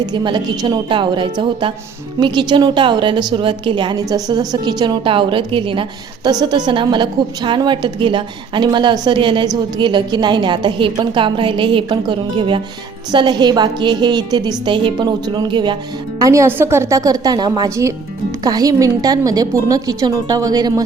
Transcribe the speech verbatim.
मला किचन ओटा आवरायचा होता. मी किचन ओटा आवरायला सुरुवात केली आणि जसं जसं किचन ओटा आवरत गेली ना तसं तसं ना मला खूप छान वाटत गेलं आणि मला असं रिअलाईज होत गेलं की नाही नाही आता हे पण काम राहिले, हे पण करून घेऊया, चला हे बाकी आहे, हे इथे दिसतंय, हे पण उचलून घेऊया. आणि असं करता करताना माझी काही मिनिटांमध्ये पूर्ण किचन ओटा वगैरे